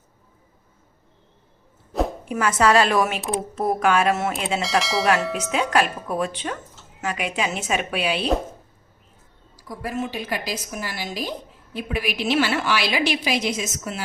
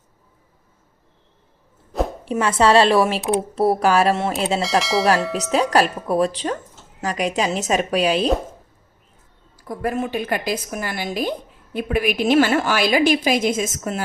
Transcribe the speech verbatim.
ఈ మసాలాలో మీకు ఉప్పు కారము ఏదైనా తక్కువగా అనిపిస్తే కలుపుకోవచ్చు. నాకైతే అన్నీ సరిపోయాయి. కొబ్బరి ముట్టలు కట్టేసుకున్నానండి. ఇప్పుడు వీటిని మనం ఆయిల్లో డీప్ ఫ్రై చేసేసుకుందాం.